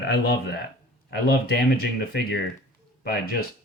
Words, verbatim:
I love that. I love damaging the figure by just